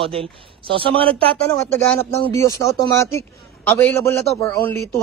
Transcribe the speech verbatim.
model. So sa mga nagtatanong at naghahanap ng Vios na automatic, available na to for only two